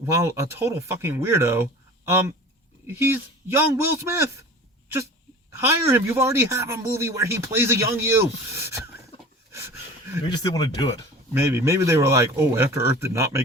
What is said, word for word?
while a total fucking weirdo, um, he's young Will Smith. Just hire him. You've already have a movie where he plays a young you. Maybe just didn't want to do it. Maybe. Maybe they were like, oh, After Earth did not make